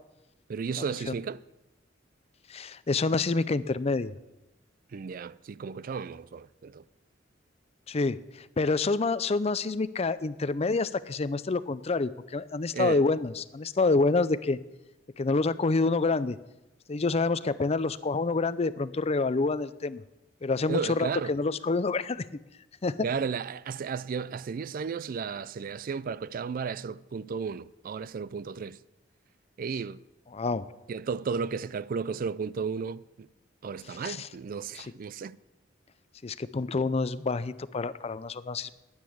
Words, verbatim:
Pero ¿y eso de sísmica? Es onda sísmica intermedia. Mm, Ya, sí, como Cochabamba, más o menos, entonces. Sí, pero eso es más, eso es más sísmica intermedia hasta que se demuestre lo contrario, porque han estado de Eh, buenas, han estado de buenas de que, de que no los ha cogido uno grande. Usted y yo sabemos que apenas los coja uno grande, de pronto reevalúan el tema, pero hace no, mucho rato que claro. no los coge uno grande. Claro, la- hace, hace, hace diez años la aceleración para Cochabamba era de cero punto uno, ahora es cero punto tres. Y Wow. ya to- todo lo que se calculó con cero punto uno ahora está mal, no sé, Sí, no sé. sí, es que punto uno es bajito para, para una zona sísmica.